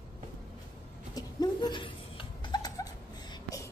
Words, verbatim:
No, no, no.